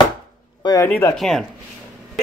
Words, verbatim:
Wait, I need that can.